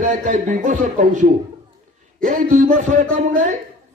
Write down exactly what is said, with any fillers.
দুই বছর কমছো এই দুই বছরে কম নাই